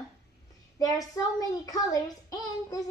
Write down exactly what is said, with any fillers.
There are so many colors, and this